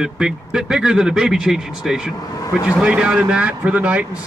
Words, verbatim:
a big bit bigger than a baby changing station, but she's laid down in that for the night and